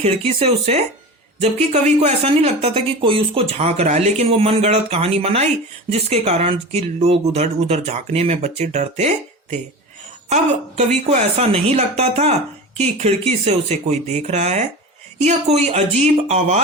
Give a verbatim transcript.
खिड़की से उसे, जबकि कवि को ऐसा नहीं लगता था कि कोई उसको झांक रहा है, लेकिन वो मनगढ़ंत कहानी बनाई जिसके कारण कि लोग उधर उधर झांकने में बच्चे डरते थे। अब कवि को ऐसा नहीं लगता था कि खिड़की से उसे कोई देख रहा है या कोई अजीब आवाज